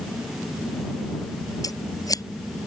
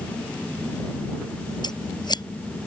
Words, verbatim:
(no speech)